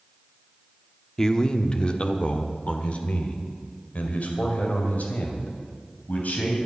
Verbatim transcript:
He leaned his elbow on his knee, and his forehead on his hand, which shaded